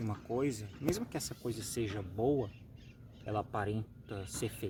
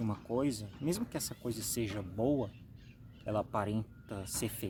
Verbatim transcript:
uma coisa, mesmo que essa coisa seja boa, ela aparenta ser feliz.